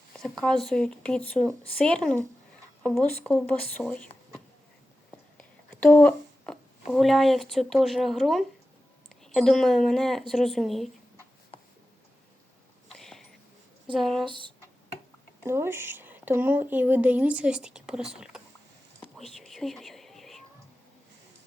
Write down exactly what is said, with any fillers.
заказують піцу сирну або з ковбасою. Хто гуляє в цю теж гру, я думаю, мене зрозуміють. Зараз дощ, тому і видаються ось такі парасольки. Ой-ой-ой-ой.